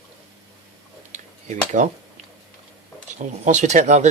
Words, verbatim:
Here we go. So once we take that